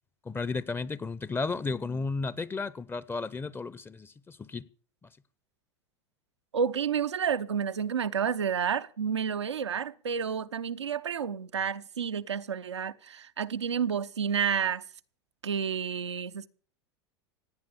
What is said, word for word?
Comprar directamente con un teclado, digo, con una tecla, comprar toda la tienda, todo lo que se necesita, su kit básico. Ok, me gusta la recomendación que me acabas de dar, me lo voy a llevar, pero también quería preguntar si de casualidad aquí tienen bocinas que se